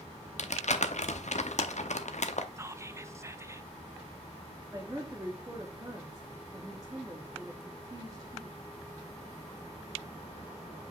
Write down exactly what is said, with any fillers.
I heard the report of Hans, and he tumbled in a confused heap.